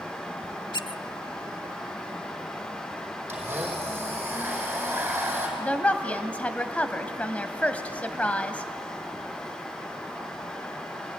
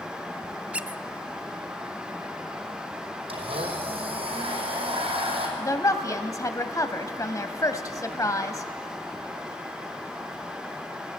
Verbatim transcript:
The ruffians had recovered from their first surprise.